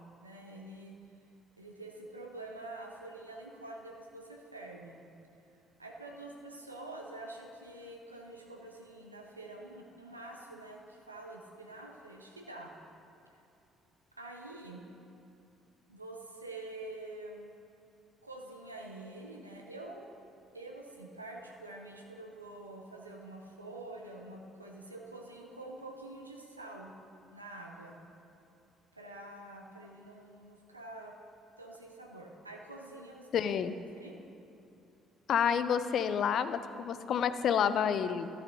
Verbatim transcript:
né? Ele, ele tem esse problema, se não me engano, encolhe depois que você ferve. Aí para duas pessoas, eu acho que quando a gente compra assim na feira um, um maço, né, que fala de espinafre, acho que dá. Aí você cozinha ele, né? Eu, eu assim, particularmente quando eu vou fazer alguma folha, alguma coisa assim, eu cozinho com um pouquinho de sal na água, pra, pra ele não ficar tão sem sabor. Aí cozinha assim. Sei. Aí você lava, tipo, você, como é que você lava ele?